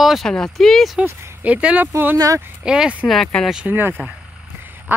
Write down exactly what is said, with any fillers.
Σαν Ατίσος, η τελοπούνα έθνα κανασυνάτα.